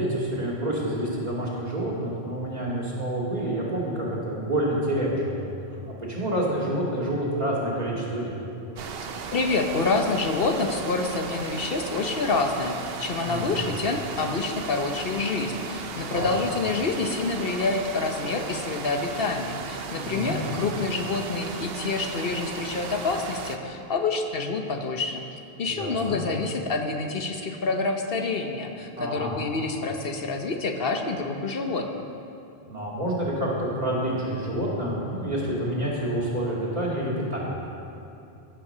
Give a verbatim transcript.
Дети все время просят завести домашних животных, но у меня они снова были, я помню, как это больно терять. А почему разные животные живут разное количество дней? Привет! У разных животных скорость обмена веществ очень разная. Чем она выше, тем обычно короче их жизнь. На продолжительность жизни сильно влияет размер и среда обитания. Например, крупные животные и те, что реже встречают опасности, обычно живут подольше. Еще многое зависит от генетических программ старения, которые появились в процессе развития каждой группы животных. Ну а можно ли как-то продлить жизнь животного, если поменять его условия питания или питания?